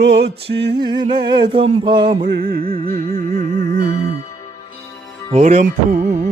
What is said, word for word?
지내던 밤을 어렴풋